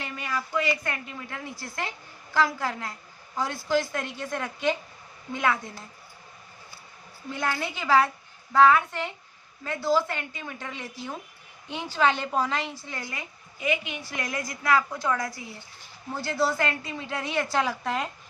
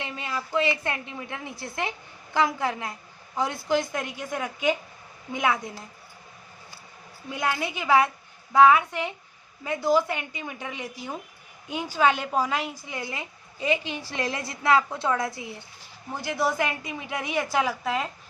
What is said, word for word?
में आपको एक सेंटीमीटर नीचे से कम करना है और इसको इस तरीके से रख के मिला देना है। मिलाने के बाद बाहर से मैं दो सेंटीमीटर लेती हूँ, इंच वाले पौना इंच ले लें, एक इंच ले लें, जितना आपको चौड़ा चाहिए। मुझे दो सेंटीमीटर ही अच्छा लगता है।